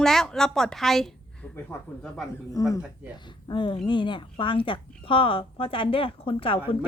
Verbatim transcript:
แล้วเราปลอดภัยไปหอดฝุ่นตะบันบึงบันทักแย่เออนี่เนี่ยฟังจากพ่อพ่อจันเด้อคนเก่าคน